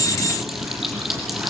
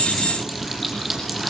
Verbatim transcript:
(no speech)